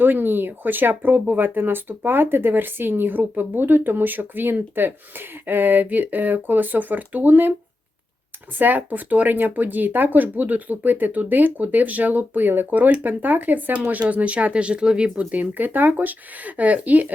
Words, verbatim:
то ні. Хоча пробувати наступати, диверсійні групи будуть, тому що квінт, колесо фортуни – це повторення подій. Також будуть лупити туди, куди вже лупили. Король пентаклів – це може означати житлові будинки також. І